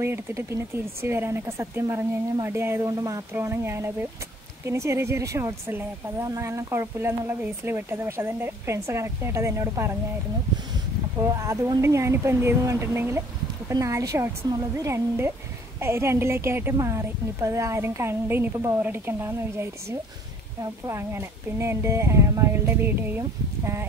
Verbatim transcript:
പോയി എടുത്തിട്ട് പിന്നെ തിരിച്ച് വരാനൊക്കെ സത്യം പറഞ്ഞു കഴിഞ്ഞാൽ മടിയായതുകൊണ്ട് മാത്രമാണ് ഞാനത് പിന്നെ ചെറിയ ചെറിയ ഷോർട്സ് അല്ലേ അപ്പോൾ അത് നല്ല കുഴപ്പമില്ല എന്നുള്ള ബേസിൽ വിട്ടത്. പക്ഷെ അതെൻ്റെ ഫ്രണ്ട്സ് കറക്റ്റായിട്ട് അത് എന്നോട് പറഞ്ഞായിരുന്നു. അപ്പോൾ അതുകൊണ്ട് ഞാനിപ്പോൾ എന്ത് ചെയ്തു പറഞ്ഞിട്ടുണ്ടെങ്കിൽ ഇപ്പം നാല് ഷോർട്സ് എന്നുള്ളത് രണ്ട് രണ്ടിലേക്കായിട്ട് മാറി. ഇനിയിപ്പോൾ അത് ആരും കണ്ട് ഇനിയിപ്പോൾ ബോറടിക്കണ്ടെന്ന് വിചാരിച്ചു. അപ്പോൾ അങ്ങനെ പിന്നെ എൻ്റെ മകളുടെ വീഡിയോയും